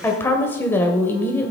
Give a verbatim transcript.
I promise you that I will immediately